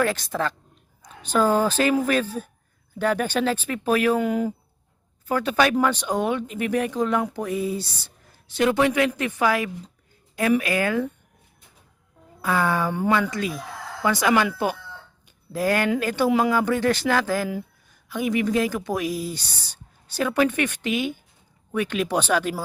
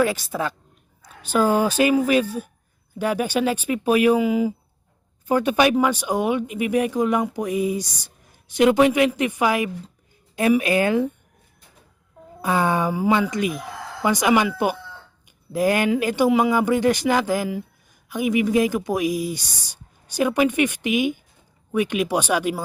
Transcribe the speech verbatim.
extract. So same with the Vexan X P po, yung four to five months old, ibibigay ko lang po is zero point two five milliliters uh, monthly, once a month po. Then itong mga breeders natin, ang ibibigay ko po is zero point five zero weekly po sa ating mga